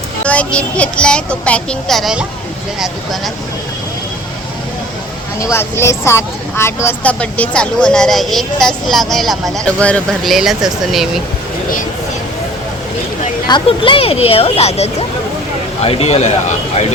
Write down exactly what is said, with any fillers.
Gift घेतलाय तो packing करायला या दुकानात. आणि वाजले सात. आठ वाजता बर्थडे चालू होणार आहे. एक तास लागायला मला. बरं भरलेलाच असतो नेहमी. हा कुठला एरिया आहे हो दादाचा? आयडियल आहे.